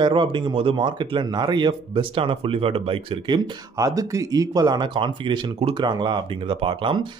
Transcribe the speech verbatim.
ரூபாய் அப்படிங்கும்போது மார்க்கெட்டில் நிறைய பெஸ்ட்டான ஃபுல்லி ஃபேட் பைக்ஸ் இருக்குது. அதுக்கு ஈக்குவலான கான்ஃபிகரேஷன் கொடுக்குறாங்களா அப்படிங்கிறத பார்க்கலாம்.